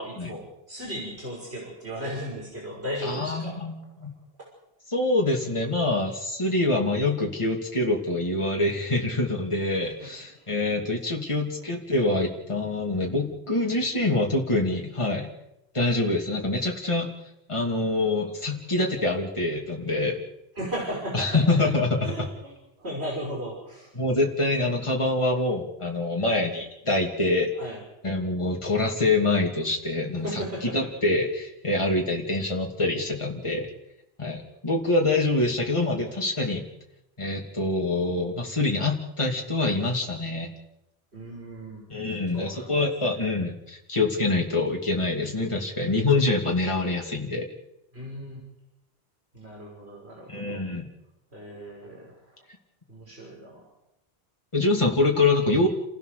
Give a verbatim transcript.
いつもスリに気をつけろって言われるんですけど、大丈夫ですか？ああ、そうですね。まあ、スリはまあよく気をつけろとは言われるので、えっと、一応気をつけてはいたので、僕自身は特に、はい、大丈夫です。なんかめちゃくちゃ、あのー殺気立てて歩いてたんで、なるほど。もう絶対、あの、カバンはもう、あの、前に抱いて、はい。えーもう取らせまいとして、なんかさっき立って、えー歩いたり、電車乗ったりしてたんで、はい、僕は大丈夫でしたけど、まあ、で、確かに、えっと、まあ、スリに会った人はいましたね。うーん。うん、だからそそうなんこはやっぱ、うですね。ん、気をつけないといけないですね、確かに。日本人はやっぱ狙われやすいんで。うーん。なるほど、なるうほど。ん。えー、面白いな。ジュンさん、これからなんかヨー